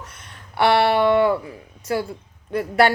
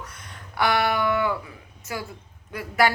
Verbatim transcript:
so దాన్ని